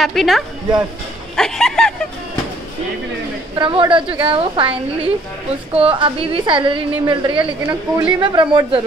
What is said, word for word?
Happy ना? Yes. Promote हो चुका है वो फाइनली। उसको अभी भी सैलरी नहीं मिल रही है लेकिन कूली में प्रमोट जरूर